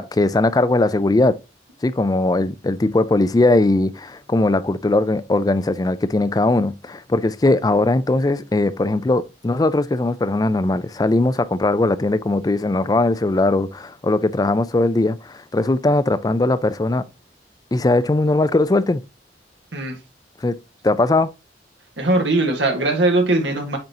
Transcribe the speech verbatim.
que están a cargo de la seguridad, ¿sí? Como el, el tipo de policía y como la cultura orga- organizacional que tiene cada uno. Porque es que ahora entonces, eh, por ejemplo, nosotros que somos personas normales, salimos a comprar algo a la tienda y como tú dices, nos roban el celular o, o lo que trabajamos todo el día, resultan atrapando a la persona y se ha hecho muy normal que lo suelten. Mm. ¿Se- ¿Te ha pasado? Es horrible, o sea, gracias a Dios que es menos mal.